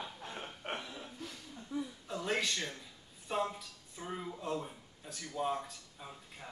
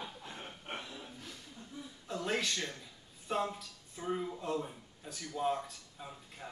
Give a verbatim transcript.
Elation thumped through Owen as he walked out of the cabin.